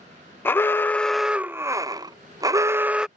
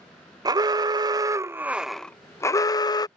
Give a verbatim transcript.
(no speech)